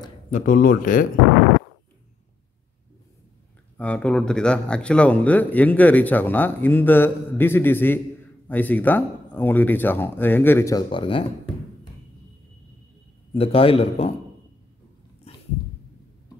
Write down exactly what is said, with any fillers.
இந்த twelve volt twelve volt தெரியுதா? ஆக்சுவலாக வந்து எங்கே ரீச் ஆகும்னா இந்த டிசி டிசி ஐசிக்கு தான் உங்களுக்கு ரீச் ஆகும். எங்கே ரீச் ஆகுது பாருங்கள், இந்த காயில் இருக்கும்.